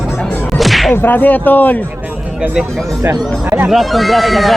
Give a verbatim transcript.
Ay, brother, tol. Magandang gabi, kamusta? Congrats, congrats, congrats.